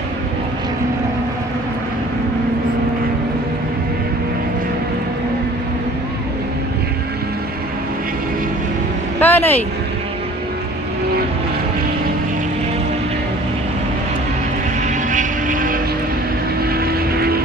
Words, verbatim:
Bernie.